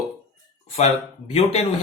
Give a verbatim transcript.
for butane we